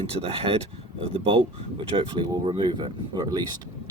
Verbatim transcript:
into the head of the bolt, which hopefully will remove it, or at least